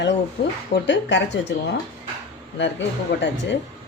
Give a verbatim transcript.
அளவு உப்பு போட்டு கரைச்சி வச்சுருவோம். நல்லா இருக்குது, உப்பு போட்டாச்சு.